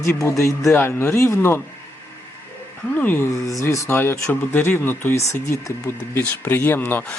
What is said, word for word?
Тоді буде ідеально рівно. Ну і звісно, а якщо буде рівно, то і сидіти буде більш приємно.